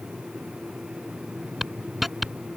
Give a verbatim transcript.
(no speech)